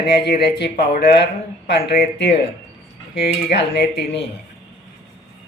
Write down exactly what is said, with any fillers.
धन्या जिऱ्याची पावडर, पांढरे तीळ हे घालणे तिन्ही.